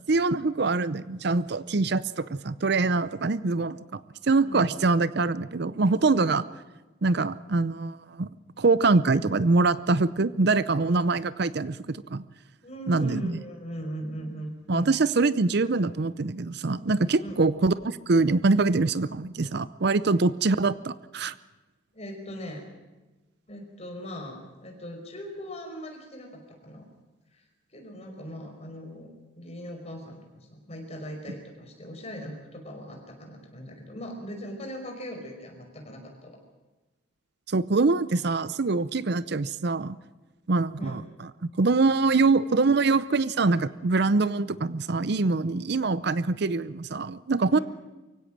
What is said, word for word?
必要な服はあるんだよ。ちゃんと T シャツとかさ、トレーナーとかね、ズボンとか。必要な服は必要なだけあるんだけど、まあほとんどが、なんか、あのー、交換会とかでもらった服、誰かのお名前が書いてある服とかなんだよね。まあ、私はそれで十分だと思ってるんだけどさ、なんか結構子供服にお金かけてる人とかもいてさ、割とどっち派だった？えっとね、えっとまあ、えっと中古はあんまり着てなかったかな。けどなんかまあ、あの、義理のお母さんとかさ、まあいただいたりとかして、おしゃれな服とかはあったかなって感じだけど、まあ別にお金をかけようという気は全くなかったわ。そう、子供なんてさ、すぐ大きくなっちゃうしさ、まあなんか、うん、子供用、子供の洋服にさ、なんかブランド物とかのさ、いいものに今お金かけるよりもさ、なんかほん